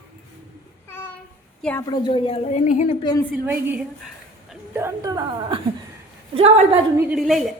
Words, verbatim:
કે આપણે જોઈ આલો એની હે ને પેન્સિલ વહી ગઈ છે. જો ઓલ બાજુ નીકળી લઈ લે.